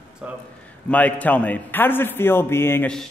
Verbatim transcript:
What's up? Mike, tell me, how does it feel being a